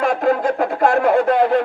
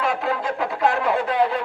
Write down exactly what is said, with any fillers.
प्रेम के पत्रकार महोदय